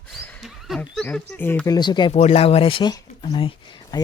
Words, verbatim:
એ પેલું શું કહેવાય પોડલા ભરે છે અને